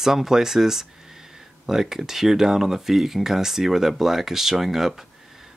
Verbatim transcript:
Some places, like here down on the feet, you can kind of see where that black is showing up.